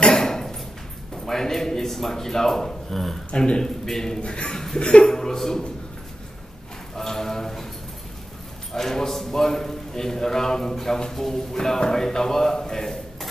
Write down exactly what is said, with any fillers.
My name is Mak Kilau. Anda bin Rosu. Uh, I was born in around Kampung Pulau Air Tawar at